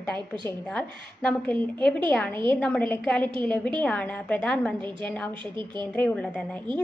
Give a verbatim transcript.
type ചെയ്താൽ നമുക്ക് എവിടെയാണ് നമ്മുടെ ലൊക്കാലിറ്റിയിൽ എവിടെയാണ് പ്രധാനമന്ത്രി ജൻ ഔഷധി കേന്ദ്ര ഉള്ളതെന്ന് ഈ